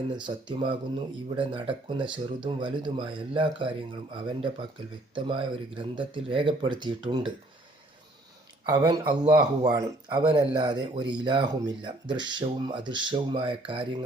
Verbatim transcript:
എന്നത് സത്യമാകുന്നു. ഇവിടെ നടക്കുന്ന ചെറുതും വലുതുമായ എല്ലാ കാര്യങ്ങളും അവൻ്റെ പക്കൽ വ്യക്തമായ ഒരു ഗ്രന്ഥത്തിൽ രേഖപ്പെടുത്തിയിട്ടുണ്ട്. അവൻ അള്ളാഹുവാണ്, അവനല്ലാതെ ഒരു ഇലാഹുമില്ല. ദൃശ്യവും അദൃശ്യവുമായ കാര്യങ്ങൾ